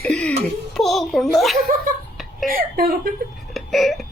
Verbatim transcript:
పోకుండా